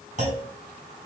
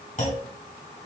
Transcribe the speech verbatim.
(no speech)